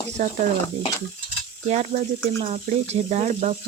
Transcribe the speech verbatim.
સાતળવા દઈશું. ત્યારબાદ તેમાં આપણે જે દાળ બાફ